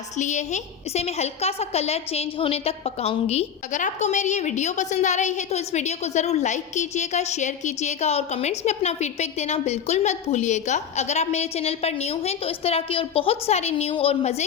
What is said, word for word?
लिए हैं। इसे मैं हल्का सा कलर चेंज होने तक पकाऊंगी। अगर आपको मेरी ये वीडियो पसंद आ रही है तो इस वीडियो को ज़रूर लाइक कीजिएगा, शेयर कीजिएगा और कमेंट्स में अपना फीडबैक देना बिल्कुल मत भूलिएगा। अगर आप मेरे चैनल पर न्यू हैं तो इस तरह की और बहुत सारी न्यू और मज़े